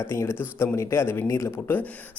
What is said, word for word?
எல்லாத்தையும் எடுத்து சுத்தம் பண்ணிவிட்டு அதை வெந்நீரில் போட்டு